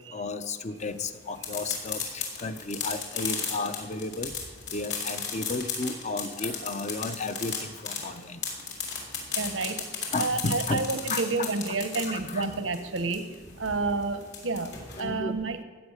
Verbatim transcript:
uh, students across the country are, are available there and able to uh, get, uh, learn everything from online. Yeah, right. Uh, I, I want to give you one real time example actually. Uh, yeah, uh, my